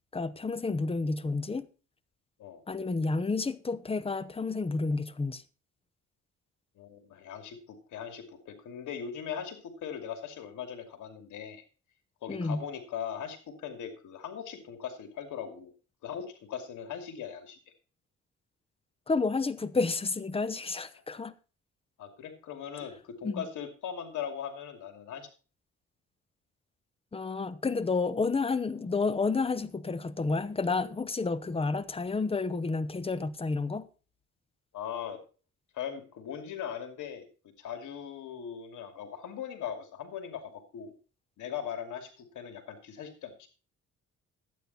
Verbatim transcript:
가 평생 무료인 게 좋은지, 어, 아니면 양식 뷔페가 평생 무료인 게 좋은지. 어, 양식 뷔페, 한식 뷔페. 근데 요즘에 한식 뷔페를 내가 사실 얼마 전에 가봤는데, 거기 음. 가보니까 한식 뷔페인데 그 한국식 돈가스를 팔더라고. 그 한국식 돈가스는 한식이야, 양식이야? 그럼 뭐 한식 뷔페 있었으니까 한식이지 않을까? 아, 그래? 그러면은 그 음. 돈가스를 포함한다라고 하면은 나는 한식. 아, 근데 너 어느 한, 너 어느 한식 뷔페를 갔던 거야? 그러니까 나 혹시 너 그거 알아? 자연별곡이랑 계절밥상 이런 거? 아, 잘, 그 뭔지는 아는데, 그 자주는 안 가고, 한 번인가 가봤어. 한 번인가 가봤고, 내가 말하는 한식 뷔페는 약간 기사식당,